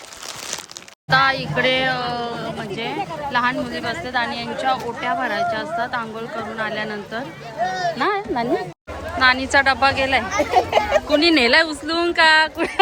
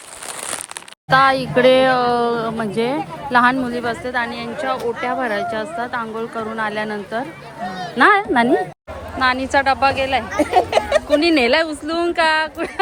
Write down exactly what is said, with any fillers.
आता इकडे म्हणजे लहान मुली बसतात आणि यांच्या ओट्या भरायच्या असतात आंघोळ करून आल्यानंतर ना. नानी नानीचा डबा गेलाय, कुणी नेलाय उचलून का?